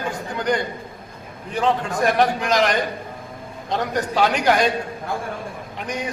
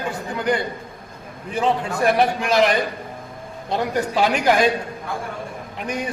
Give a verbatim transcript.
परिस्थितीमध्ये विजयराव खडसे यांनाच मिळणार आहे, कारण ते स्थानिक आहेत आणि